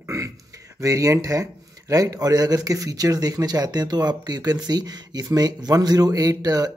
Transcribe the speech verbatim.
Variant है, right. और अगर इसके फीचर्स देखने चाहते हैं तो आप यू कैन सी इसमें वन ज़ीरो एट